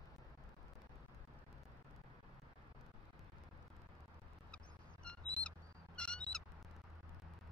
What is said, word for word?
(no speech)